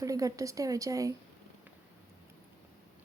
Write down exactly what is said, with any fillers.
थोडी घट्टच ठेवायची आहे.